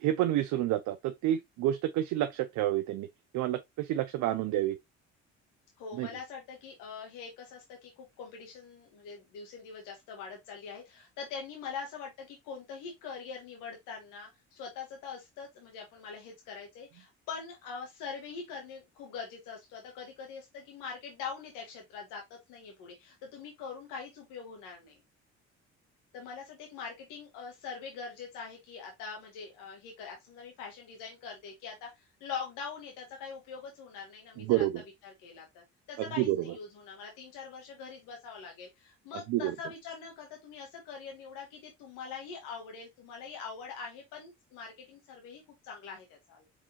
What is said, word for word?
हे पण विसरून जातात. तर ती गोष्ट कशी लक्षात ठेवावी त्यांनी किंवा ल कशी लक्षात आणून द्यावी? हो, नाही मला का? असं वाटतं, की अ, हे कसं असतं, की खूप कॉम्पिटिशन म्हणजे दिवसेंदिवस जास्त वाढत चालली आहे. तर त्यांनी मला असं वाटतं, की कोणतंही करियर निवडताना स्वतःचं तर असतंच, म्हणजे आपण मला हेच करायचंय. पण अ, सर्व्हेही करणे खूप गरजेचं असतं. आता कधी-कधी असतं, की मार्केट डाऊन आहे त्या क्षेत्रात, जातच नाहीये पुढे. तर तुम्ही करून काहीच उपयोग होणार नाही. तर मला असं वाटतं एक मार्केटिंग अ, सर्व्हे गरजेचा आहे, की आता म्हणजे अ, हे कर आता समजा मी फॅशन डिझाइन करते, की आता लॉकडाऊन आहे त्याचा काही उपयोगच होणार नाही ना, मी जर आता बरोबर. विचार केला तर. त्याचा अगदी काहीच नाही बरोबर. यूज होणार. मला तीन चार वर्ष घरीच बसावं लागेल. मग अगदी तसा बरोबर. विचार न करता तुम्ही असं करियर निवडा, की ते तुम्हालाही आवडेल, तुम्हालाही आवड आहे, पण मार्केटिंग सर्व्हेही खूप चांगला आहे त्याचा.